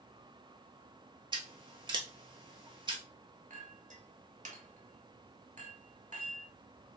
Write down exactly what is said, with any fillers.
(no speech)